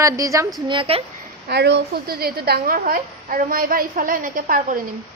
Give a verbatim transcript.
দি যাম ধুনীয়াকৈ আৰু ফুলটো যেহেতু ডাঙৰ হয় আৰু মই এবাৰ ইফালে এনেকৈ পাৰ কৰি নিম